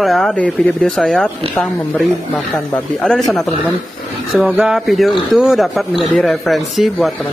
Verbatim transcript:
ya di video-video saya tentang memberi makan babi. Ada di sana teman-teman. Semoga video itu dapat menjadi referensi buat teman-teman.